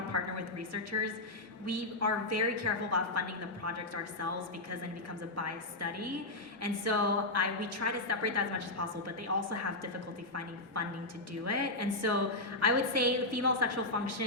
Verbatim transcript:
partner with researchers. We are very careful about funding the projects ourselves because then it becomes a biased study. And so I, we try to separate that as much as possible, but they also have difficulty finding funding to do it. And so I would say female sexual function